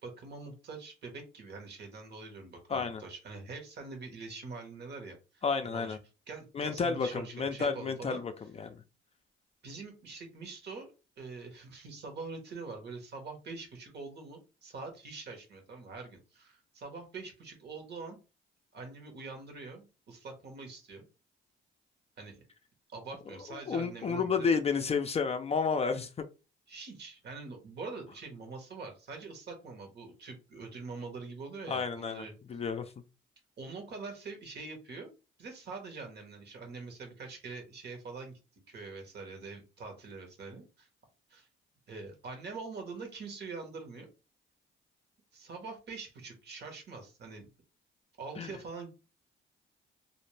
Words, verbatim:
bakıma muhtaç bebek gibi, hani şeyden dolayı diyorum bakıma Aynen. muhtaç. Hani hep seninle bir iletişim halindeler ya. Aynen aynen. Konuş. Gel gel seni Mental dışarı bakım. çıkalım, şey Mental yapalım mental falan. bakım yani. Bizim işte Misto e, sabah rutini var. Böyle sabah beş buçuk oldu mu saat hiç şaşmıyor, tamam mı, her gün. Sabah beş buçuk olduğu an annemi uyandırıyor. Islak mama istiyor. Hani abartmıyorum, sadece Um, annemden umurumda değil, beni sevip sevmem. Mama ver. hiç. Yani no- bu arada şey maması var. Sadece ıslak mama. Bu tüp ödül mamaları gibi oluyor ya. Aynen aynen. Onları Biliyorum. onu o kadar sev şey yapıyor. Bize sadece annemden işte. Annem mesela birkaç kere şeye falan gitti, köye vesaire ya da ev tatile vesaire. Ee, annem olmadığında kimse uyandırmıyor. Sabah beş buçuk şaşmaz. Hani altıya falan